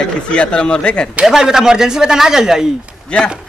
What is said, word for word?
खिसिया तरह मर दे कर। ए भाई बता इमरजेंसी बता ना चल जाई जा।